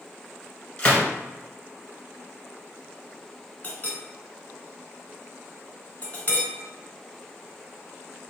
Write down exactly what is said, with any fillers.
(no speech)